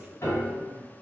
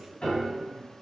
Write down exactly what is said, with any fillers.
(no speech)